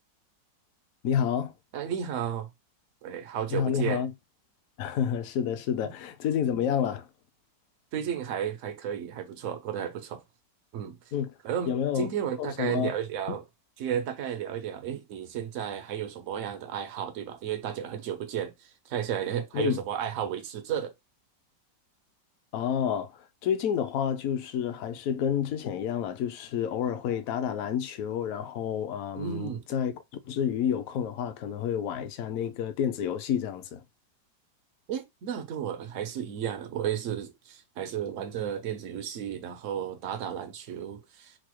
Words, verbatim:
你好，哎，你好，喂，好久你好，你好，不见，是的，是的，最近怎么样了？最近还还可以，还不错，过得还不错。嗯，嗯，然后有没有今天我们做大概聊什么？一聊，今天大概聊一聊，哎，你现在还有什么样的爱好，对吧？因为大家很久不见，看一下哎还有什嗯，么爱好维持着的。哦，最近的话就是还是跟之前一样了，就是偶尔会打打篮球，然后嗯，嗯，在工作之余有空的话，可能会玩一下那个电子游戏这样子。哎，那跟我还是一样，我也是还是玩着电子游戏，然后打打篮球，